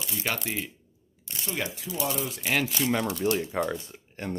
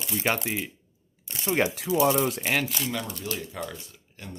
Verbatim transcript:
we got the, so we got two autos and two memorabilia cards. And